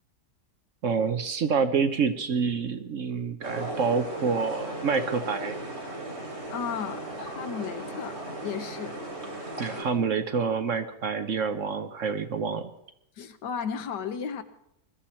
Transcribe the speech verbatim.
呃，四大悲剧之一应该包括《麦克白》。啊，哈姆雷特也是。对，《哈姆雷特》《麦克白》《李尔王》，还有一个忘了。哇，你好厉害！